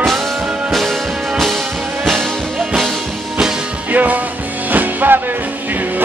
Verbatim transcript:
Your father's shoes.